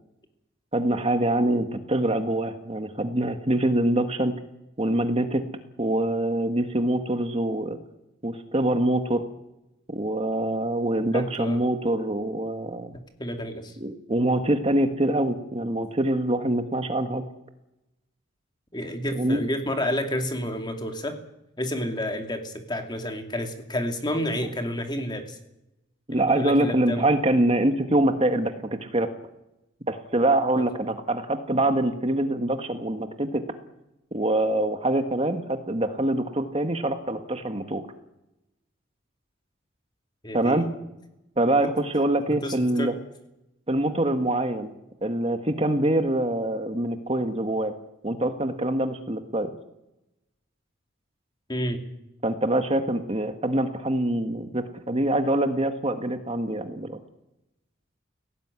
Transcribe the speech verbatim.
خدنا حاجة يعني انت بتغرق جواها، يعني خدنا ثري فيز اندكشن والماجنتيك ودي سي موتورز و- وستيبر موتور واندكشن انت موتور و- انت كل ده للاسف. ومواتير تانية كتير قوي، يعني مواتير الواحد ما يسمعش عنها أصلاً. جه في جه فاهمني؟ في مره قال لك ارسم موتور صح؟ ارسم ال- اللبس بتاعك مثلا، كان اسم كان اسمها منعين، كانوا ناحين لبس. لا، عايز بيقول اقول لك لك اللاب ده. الامتحان كان ام سي كيو مسائل بس ما كانش فيه رسم. بس بقى هقول لك، انا انا خدت بعد الثري فيز اندكشن والماجنتيك و- وحاجه كمان، خدت دخل لي دكتور تاني شرح تلتاشر موتور. هي تمام. دي. فبقى انت يخش يقول لك ايه في ال- دكتور. في الموتور المعين، ال- في كام بير آه، من الكويلز جواه، وانت اصلا الكلام ده مش في السلايد. امم فانت بقى شايف ام- خدنا امتحان زفت، فدي عايز اقول لك دي اسوأ جريد عندي يعني دلوقتي.